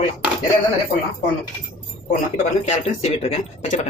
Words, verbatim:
நிறைய இருந்தால் நிறைய போடலாம் போடணும் போடணும் இப்போ பாருங்கள் கேரட்டு சீவிட்டுருக்கேன் பச்சை பட்டாணி